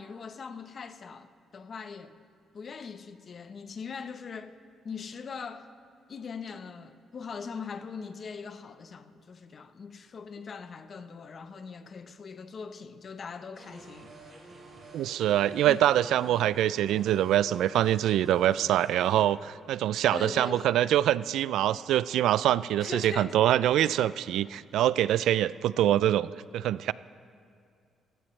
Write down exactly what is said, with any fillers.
如果项目太小的话，也不愿意去接，你情愿就是你十个一点点的不好的项目，还不如你接一个好的项目，就是这样，你说不定赚的还更多，然后你也可以出一个作品，就大家都开心。是啊，因为大的项目还可以写进自己的 resume， 放进自己的 website， 然后那种小的项目可能就很鸡毛，就鸡毛蒜皮的事情很多，很容易扯皮，然后给的钱也不多，这种就很挑。